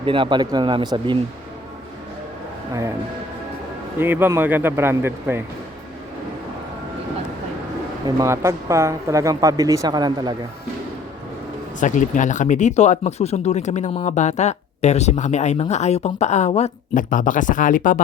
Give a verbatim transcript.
Binapalit na namin sa bin. Ayan. Yung iba maganda branded pa eh. May mga tag pa. Talagang pabilisan ka lang talaga. Saglit nga lang kami dito at magsusundo rin kami ng mga bata. Pero si Mami ay mga ayaw pang paawat. Nagbabaka sakali pa ba